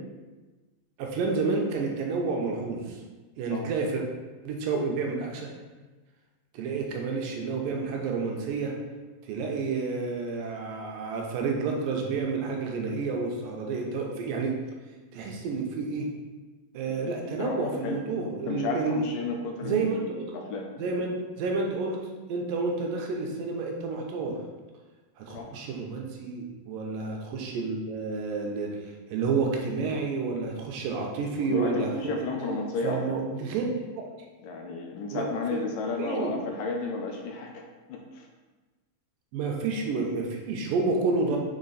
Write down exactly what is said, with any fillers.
افلام زمان كان التنوع ملحوظ، يعني صح. تلاقي فريد شوقي بيعمل اكشن، تلاقي كمال الشناوي بيعمل حاجه رومانسيه، تلاقي آه، فريد الأطرش بيعمل حاجه غنائيه واستعراضيه، يعني تحس ان في ايه، آه لا تنوع في ايوه، الموضوع انت مش ال- عارف ال- تخش من كتر زي ما انت الافلام. زي ما انت زي ما انت قلت، انت وانت داخل السينما انت محتار، صح. هتخش الرومانسي ولا هتخش ال- ال- اللي هو اجتماعي، ولا هتخش العاطفي، ودلوقتي ولا مفيش هتخش، افلام رومانسيه اعتقد، فغير دلوقتي. يعني من ساعه ما ما هاني في سلامه وقف في فين، الحاجات دي ما بقاش فيه حاجه. ما فيش ما فيش هو كله